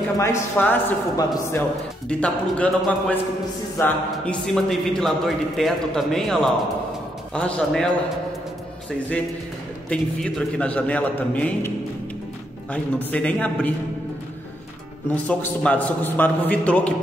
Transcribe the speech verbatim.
Fica mais fácil fumar do céu, de estar tá plugando alguma coisa que precisar. Em cima tem ventilador de teto também, olha lá, ó. A janela, pra vocês verem, tem vidro aqui na janela também. Ai, não sei nem abrir. Não sou acostumado, sou acostumado com vitrô que